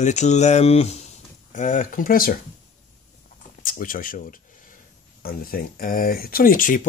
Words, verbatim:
a little um, uh, compressor, which I showed on the thing. Uh, it's only a cheap one.